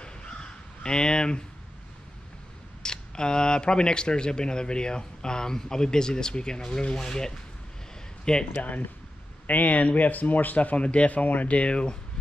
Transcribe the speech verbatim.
And uh, probably next Thursday will be another video. Um, I'll be busy this weekend. I really want to get, get it done. And we have some more stuff on the diff I want to do.